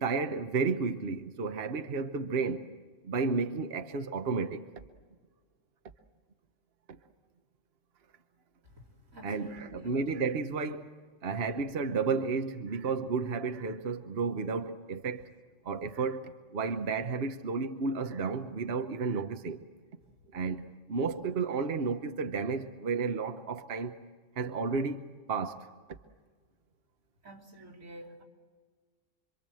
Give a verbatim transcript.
tired very quickly. So habit help the brain by making actions automatic. And uh, Absolutely. maybe that is why uh, habits are double edged, because good habits helps us grow without effect or effort, while bad habits slowly pull us down without even noticing. And most people only notice the damage when a lot of time has already passed. Absolutely. I